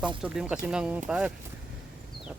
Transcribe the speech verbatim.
puncture din kasi ng tire. At